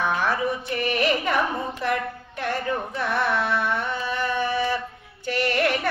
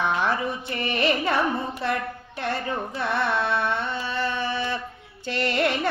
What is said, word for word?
ఆరు చేలము కట్టరుగా చేల